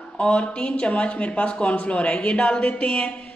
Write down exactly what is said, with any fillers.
और तीन चम्मच मेरे पास कॉर्नफ्लोर है, ये डाल देते हैं।